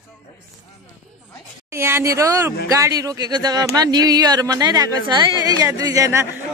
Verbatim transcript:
यहाँनिर गाडी रोकेको जग्गामा न्यू इयर मनाइरहेको छ है यहाँ दुईजना